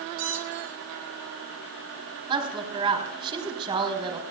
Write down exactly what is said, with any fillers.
Let's look her up. She's a jolly little